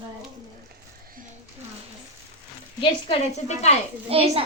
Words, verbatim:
guess करायचं ते काय